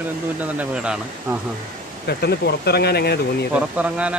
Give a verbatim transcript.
ബന്ധുവിന്റെ തന്നെ വീടാണ്. പെട്ടെന്ന് പുറത്തിറങ്ങാൻ എങ്ങനെ തോന്നി? പുറത്തിറങ്ങാൻ